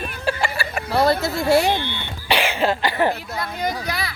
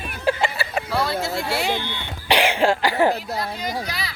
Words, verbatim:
Bawal kasi head. Head lang yun ka.